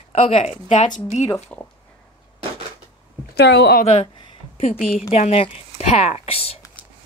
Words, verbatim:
Okay, that's beautiful. Throw all the poopy down there. Packs.